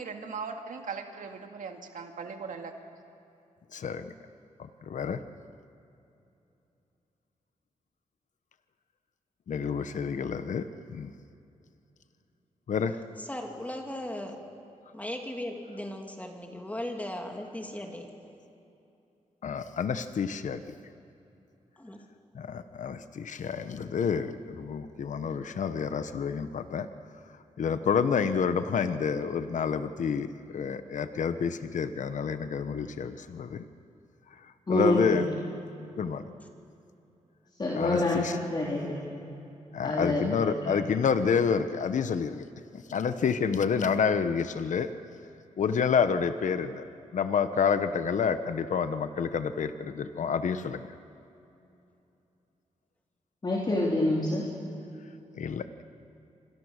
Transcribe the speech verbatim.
ரெண்டு மாவட்டத்திலையும் கலெக்டர் விடுமுறை அமைச்சிருக்காங்க, பள்ளிக்கூடம் இல்லை. சரிங்க, ஓகே. வேறு நிகழ்வு செய்திகள் அது. வேறு சார், உலக மயக்கவியல் தினம் சார், இன்னைக்கு வேர்ல்டு அனஸ்தீசியா டே. அனஸ்தீசியா டே அனஸ்தீசியா என்பது ரொம்ப முக்கியமான ஒரு விஷயம். அது யாராவது சொல்லுவீங்கன்னு பார்த்தேன். இதில் தொடர்ந்து ஐந்து வருடமாக இந்த ஒரு நாளை பற்றி யார்கிட்டையாவது பேசிக்கிட்டே இருக்கேன். அதனால் எனக்கு அது மகிழ்ச்சியாக இருக்கு சொல்வது. அதாவது அதுக்கு இன்னொரு அதுக்கு இன்னொரு தேவை இருக்குது, அதையும் சொல்லியிருக்கேன். அனஸ்தீசியா என்பது நவநாகரிக சொல்லு. ஒரிஜினலாக அதோடைய பேர் என்ன? நம்ம காலகட்டங்களில் கண்டிப்பாக அந்த மக்களுக்கு அந்த பெயர் கிடைச்சிருக்கோம். அதையும் சொல்லுங்கள். இல்லை,